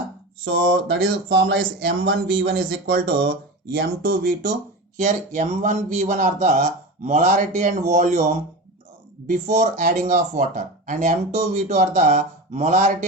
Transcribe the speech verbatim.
So that is formula is M one V one is equal to M two V two. Here M one V one are the molarity and volume before adding of water, and M two V two are the molarity